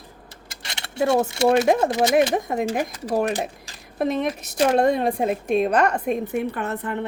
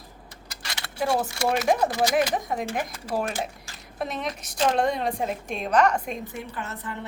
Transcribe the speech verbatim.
ഇത് rose gold, അതുപോലെ ഇത് അതിൻ്റെ ഗോൾഡൻ. അപ്പോൾ നിങ്ങൾക്ക് ഇഷ്ടമുള്ളത് നിങ്ങൾ സെലക്ട് ചെയ്യുക. സെയിം സെയിം കളേഴ്സാണ്